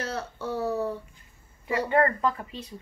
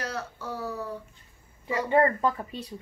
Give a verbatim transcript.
Uh, uh, They're, they're a buck a piece.